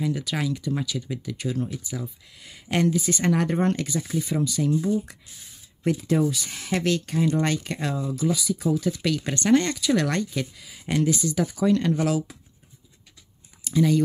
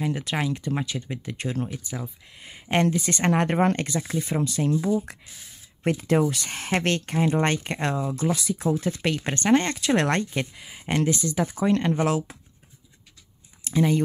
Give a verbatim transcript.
kind of trying to match it with the journal itself. And this is another one exactly from same book, with those heavy kind of like uh, glossy coated papers, and I actually like it. And this is that coin envelope, and I